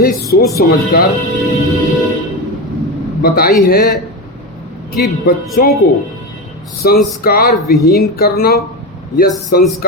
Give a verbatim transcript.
ये सोच समझकर बताई है कि बच्चों को संस्कार विहीन करना या संस्कार